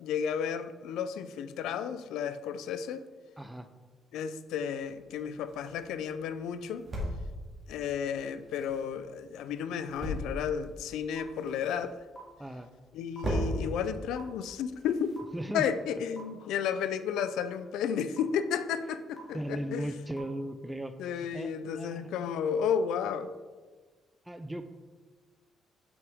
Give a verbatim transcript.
llegué a ver Los Infiltrados, la de Scorsese, Ajá. este, que mis papás la querían ver mucho, eh, pero a mí no me dejaban entrar al cine por la edad. Ajá. Y, y igual entramos. Y en la película sale un pene. Sale mucho, creo. Sí, Eh, entonces es ah, como, oh, wow. ah, yo